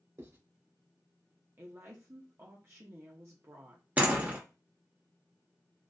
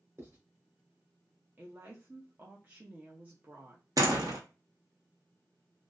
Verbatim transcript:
A licensed auctioneer was brought.